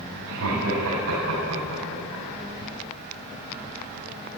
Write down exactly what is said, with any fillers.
(no speech)